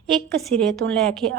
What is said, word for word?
ਇੱਕ ਸਿਰੇ ਤੋਂ ਲੈ ਕੇ